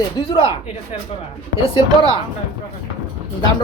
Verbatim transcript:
দুই জোড়া এটা সেল করা এটা সেল করা দাম